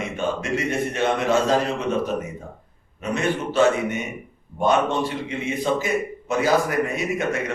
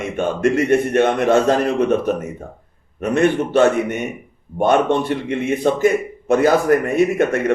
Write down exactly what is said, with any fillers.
नहीं था, दिल्ली जैसी जगह में, राजधानी में कोई दफ्तर नहीं था। रमेश गुप्ता जी ने बार काउंसिल के लिए सबके प्रयास रहे, मैं ये नहीं कहता कि